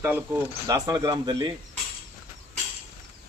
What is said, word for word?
ತಾಲೂಕು ದಾಸನಾಳ ಗ್ರಾಮದಲ್ಲಿ